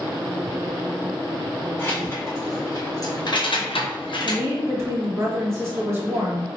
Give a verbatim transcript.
The meeting between the brother and sister was warm.